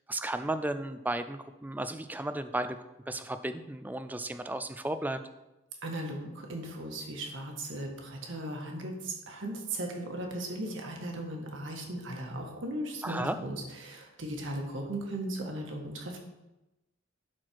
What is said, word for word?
Was kann man denn beiden Gruppen also, wie kann man denn beide Gruppen besser verbinden, ohne dass jemand außen vor bleibt? Analog-Infos wie schwarze Bretter, Handels Handzettel oder persönliche Einladungen erreichen alle, auch ohne Aha. Smartphones. Digitale Gruppen können zu analogen Treffen